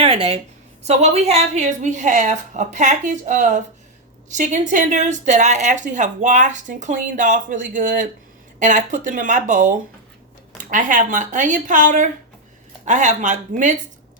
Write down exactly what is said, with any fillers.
marinade. So what we have here is we have a package of chicken tenders that I actually have washed and cleaned off really good, and I put them in my bowl. I have my onion powder. I have my minced